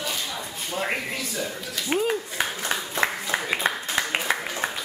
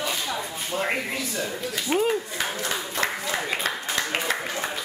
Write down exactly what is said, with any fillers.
اسماعيل عيسى.